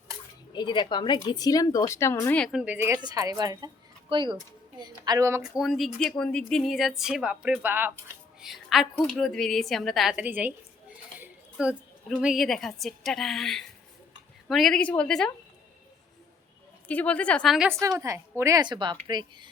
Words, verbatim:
এই যে দেখো আমরা গেছিলাম দশটা মনে হয়, এখন বেজে গেছে সাড়ে বারোটা। কই গো, আর ও আমাকে কোন দিক দিয়ে কোন দিক দিয়ে নিয়ে যাচ্ছে, বাপরে বাপ। আর খুব রোদ বেরিয়েছে, আমরা তাড়াতাড়ি যাই। তো রুমে গিয়ে দেখাচ্ছে। টাটা। মনিকাতে কিছু বলতে চাও? কিছু বলতে চাও? সানগ্লাসটা কোথায় পরে আছো? বাপরে,